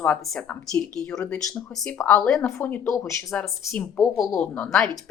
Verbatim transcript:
стосуватися там тільки юридичних осіб, але на фоні того, що зараз всім поголовно, навіть